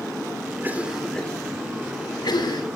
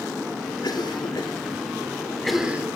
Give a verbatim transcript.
(no speech)